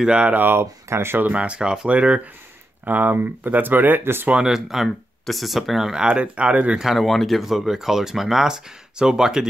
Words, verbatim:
do that, I'll kind of show the mask off later. Um, but that's about it. Just wanted, I'm, this is something I'm added, added and kind of want to give a little bit of color to my mask. So bucket